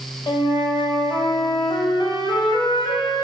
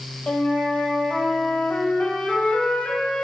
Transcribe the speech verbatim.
(no speech)